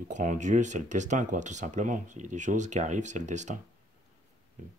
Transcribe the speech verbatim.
Je crois en Dieu, c'est le destin, quoi, tout simplement. Il y a des choses qui arrivent, c'est le destin.